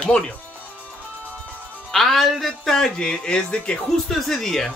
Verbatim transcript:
demonio. Al detalle es de que justo ese día